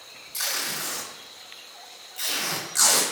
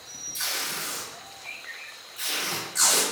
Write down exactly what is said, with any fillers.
(no speech)